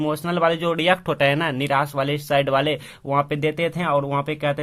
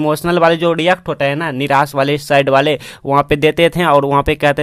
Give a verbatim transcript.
emotional वाले जो react होता है ना, निराश वाले साइड वाले, वहाँ पे देते थे और वहाँ पे कहते